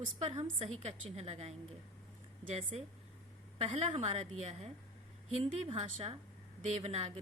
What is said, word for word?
उस पर हम सही का चिन्ह लगाएंगे। जैसे पहला हमारा दिया है हिंदी भाषा देवनागरी